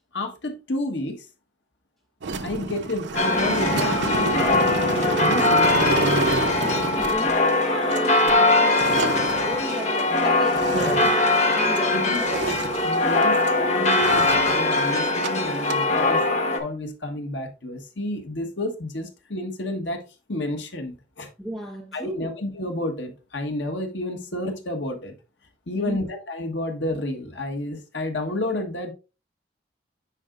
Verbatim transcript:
After two weeks, I get a always coming back to us. See, this was just an incident that he mentioned. Yeah, I true. never knew about it. I never even searched about it. Even Mm. then, I got the reel. I I downloaded that